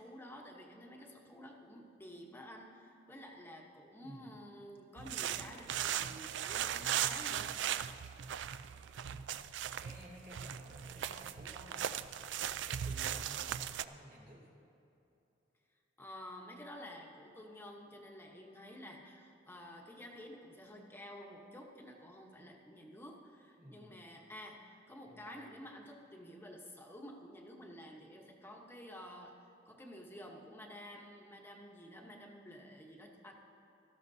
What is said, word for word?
thú đó, tại vì em thấy mấy cái sở thú đó cũng đẹp á anh, với lại là cũng có nhiều cái à, mấy cái đó là của tư nhân, cho nên là em thấy là à, cái giá vé nó cũng sẽ hơi cao một chút, chứ nó cũng không phải là của nhà nước. Nhưng mà à có một cái nữa, nếu mà anh thích tìm hiểu về lịch sử mà của nhà nước mình làm thì em sẽ có cái uh, có cái museum của Madame Madame gì đó, Madame Lệ gì đó à,